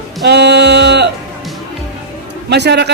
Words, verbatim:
uh, masyarakat